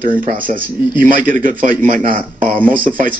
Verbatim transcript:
during process. You, you might get a good fight, you might not. Uh, most of the fights